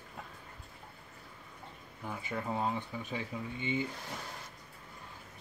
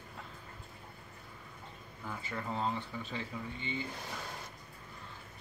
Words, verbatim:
Not sure how long it's going to take him to eat.